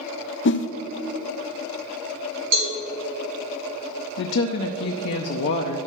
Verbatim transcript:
They took in a few cans of water.